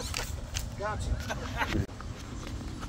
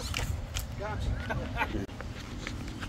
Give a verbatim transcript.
Gotcha.